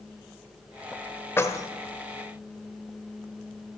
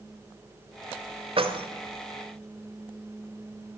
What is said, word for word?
(no speech)